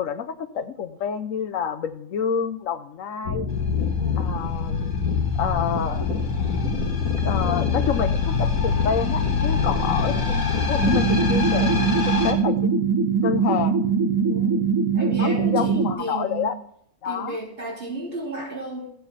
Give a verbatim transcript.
rồi nó có các tỉnh vùng ven như là Bình Dương, Đồng Nai, à, à, à, nói chung là những cái tỉnh vùng ven á. Chứ còn ở thành phố Hồ Chí Minh thì chưa về kinh tế tài chính ngân hàng nó cũng giống như Hà Nội vậy đó. Thì về tài chính thương mại thôi.